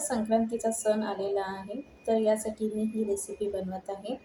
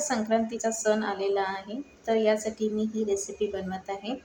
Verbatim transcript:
संक्रांतीचा सण आलेला आहे, तर यासाठी मी ही रेसिपी बनवत आहे।